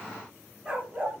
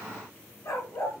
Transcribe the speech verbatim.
(no speech)